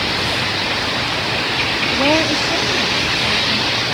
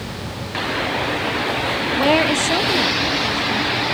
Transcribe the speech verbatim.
Where is she?